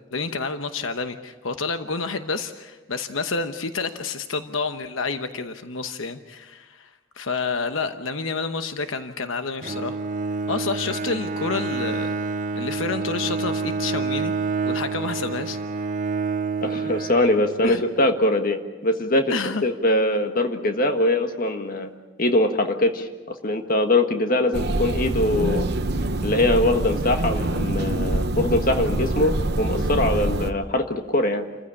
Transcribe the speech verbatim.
لامين كان عامل ماتش عالمي. هو طالع بجون واحد بس، بس مثلا في ثلاث اسيستات ضاعوا من اللعيبه كده في النص يعني. فلا لامين يامال الماتش ده كان كان عالمي بصراحه. اه صح، شفت الكرة اللي اللي فيران توريس شاطها في ايد تشاوميني والحكم ما حسبهاش. ثواني بس، انا شفتها الكرة دي، بس ازاي تتحسب آه، ضربة جزاء وهي اصلا آه، ايده ما اتحركتش؟ اصل انت ضربة الجزاء لازم تكون ايده اللي هي واخدة مساحة من آه، واخدة مساحة من جسمه ومأثرة على ال- حركة الكرة يعني.